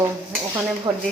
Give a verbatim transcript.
ওখানে ভোট